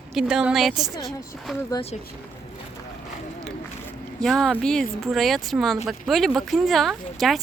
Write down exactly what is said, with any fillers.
Gidanına yetiştik. Şıkkımız daha çek. Ya biz buraya tırmandık. Bak böyle bakınca gerçekten